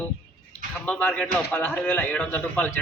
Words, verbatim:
ఖమ్మం మార్కెట్లో పదహారు వేల ఏడు వందల రూపాయలు